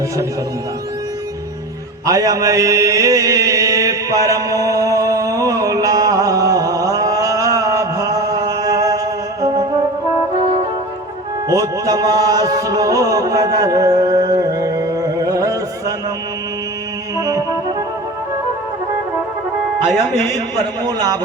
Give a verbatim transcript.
दर्शन करूंगा। अयम परमो लाभा उत्तम श्लोक दर्शनम। अयम ही परमो लाभ।